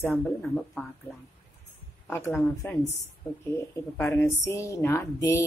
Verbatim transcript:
Example நம்ம பார்க்கலாம் பார்க்கலாமா ஃப்ரெண்ட்ஸ்? ஓகே, இப்போ பாருங்கள், சீனா தே